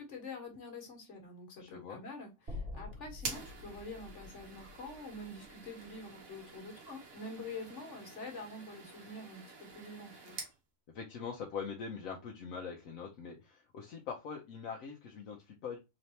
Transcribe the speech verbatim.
peut t'aider à retenir l'essentiel, hein, donc ça Je peut être pas vois. mal. Après, sinon, tu peux relire un passage marquant ou même discuter du livre un peu autour de toi, hein. Même brièvement, heu, ça aide à rendre les souvenirs un petit peu plus vivants, tu vois? Effectivement, ça pourrait m'aider, mais j'ai un peu du mal avec les notes, mais aussi parfois, il m'arrive que je m'identifie pas